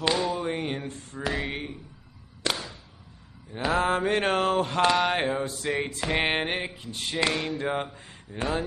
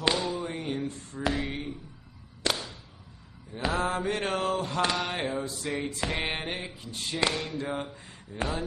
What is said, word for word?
holy and free. And I'm in Ohio, satanic and chained up. And